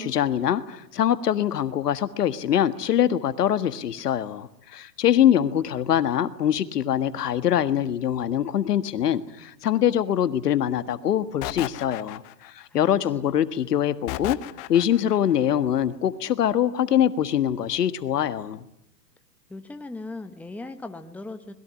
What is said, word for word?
주장이나 상업적인 광고가 섞여 있으면 신뢰도가 떨어질 수 있어요. 최신 연구 결과나 공식 기관의 가이드라인을 인용하는 콘텐츠는 상대적으로 믿을 만하다고 볼 수 있어요. 여러 정보를 비교해 보고 의심스러운 내용은 꼭 추가로 확인해 보시는 것이 좋아요. 요즘에는 에이아이가 만들어준